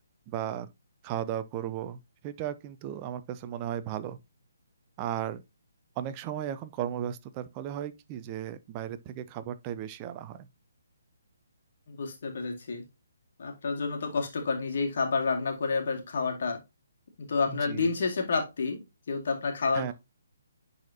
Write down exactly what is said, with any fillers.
বা খাওয়া-দাওয়া করব, সেটা কিন্তু আমার কাছে মনে হয় ভালো। আর অনেক সময় এখন কর্মব্যস্ততার ফলে হয় কি যে বাইরের থেকে খাবারটাই বেশি আনা হয়। বুঝতে পেরেছি। আপনার জন্য তো কষ্টকর নিজেই খাবার রান্না করে আবার খাওয়াটা। কিন্তু আপনার জি। দিন শেষে প্রাপ্তি, যেহেতু আপনার খাওয়ার হ্যাঁ,